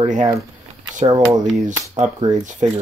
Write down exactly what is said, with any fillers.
already have several of these upgrades figured